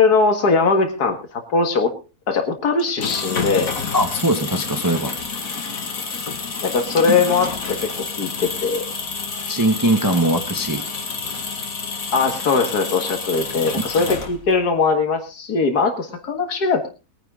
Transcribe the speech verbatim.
の、その山口さんって札幌市お、あ、じゃあ小樽出身で、あ、そうですよ、確かそういえば。なんかそれもあって結構聞いてて、親近感も湧くし。あ、そうです、そうです、おっしゃってくれて、なんかそれで聞いてるのもありますし、まあ、あとサカナクション